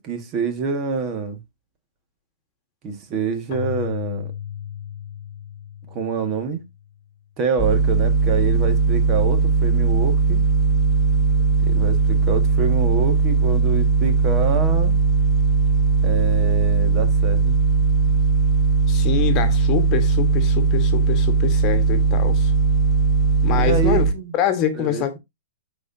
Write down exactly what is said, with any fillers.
que seja, que seja, como é o nome? Teórica, né? Porque aí ele vai explicar outro framework, ele vai explicar outro framework e quando explicar, é, dá certo. Sim, dá super, super, super, super, super certo e tal. E Mas, aí, mano, foi um prazer conversar. beleza.